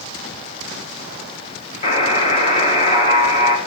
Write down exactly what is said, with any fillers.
(no speech)